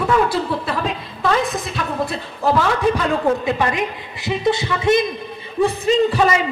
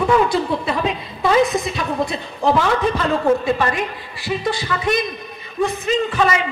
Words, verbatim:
অর্জন করতে হবে। তাই শ্রী ঠাকুর বলছেন অবাধে ভালো করতে পারে সেই তো স্বাধীন, উশৃঙ্খলায়